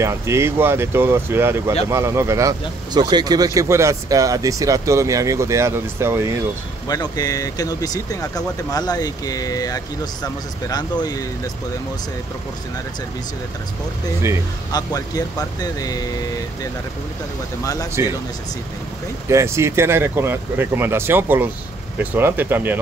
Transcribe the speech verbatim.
Antigua, de toda la ciudad de Guatemala, yeah. ¿no? ¿Verdad? Yeah. So, ¿Qué, qué, qué puedes uh, decir a todos mis amigos de allá de Estados Unidos? Bueno, que, que nos visiten acá a Guatemala y que aquí los estamos esperando y les podemos eh, proporcionar el servicio de transporte sí. a cualquier parte de, de la República de Guatemala sí. que lo necesiten. ¿Okay? Sí, tiene recomendación por los restaurantes también, ¿no?